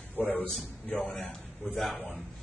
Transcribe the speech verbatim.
what I was going at with that one.